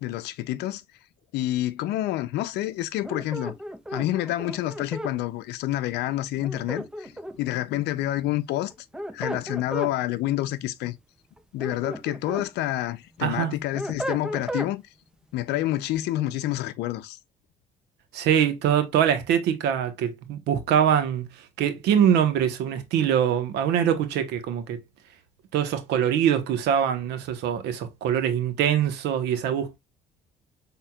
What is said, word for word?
de los chiquititos. Y cómo, no sé, es que, por ejemplo, a mí me da mucha nostalgia cuando estoy navegando así de internet y de repente veo algún post relacionado al Windows X P. De verdad que toda esta Ajá. temática de este sistema operativo me trae muchísimos, muchísimos recuerdos. Sí, todo, toda la estética que buscaban, que tiene un nombre, es un estilo, alguna vez lo escuché que como que todos esos coloridos que usaban, ¿no? Esos, esos colores intensos y esa búsqueda